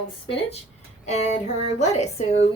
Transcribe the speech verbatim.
spinach and her lettuce. So